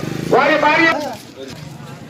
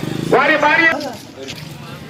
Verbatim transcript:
వారి భార్య